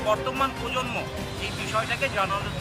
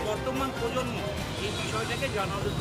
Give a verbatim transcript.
বর্তমান প্রজন্ম এই বিষয়টাকে জানানোর